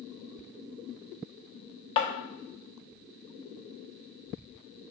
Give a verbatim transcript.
(no speech)